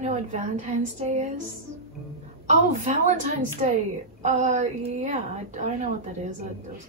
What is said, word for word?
You know what Valentine's Day is? Oh, Valentine's Day! Uh, yeah, I, I know what that is. It was